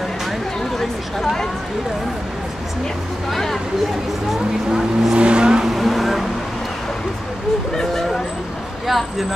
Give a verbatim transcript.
Mein Bruder, ich schreibe jeder hin, das ist nicht. Ja.